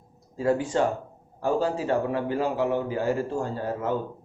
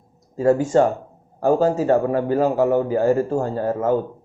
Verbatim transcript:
Tidak bisa. Aku kan tidak pernah bilang kalau di air itu hanya air laut.